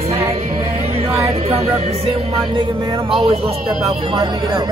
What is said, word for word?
You know I had to come represent with my nigga, man. I'm always gonna step out for my nigga though.